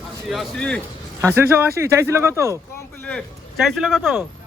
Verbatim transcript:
আশি আশি আশি আশি চাইছিল কত? চাইছিল কত?